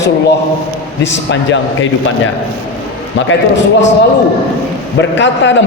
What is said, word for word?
Rasulullah di sepanjang kehidupannya. Maka itu Rasulullah selalu berkata dan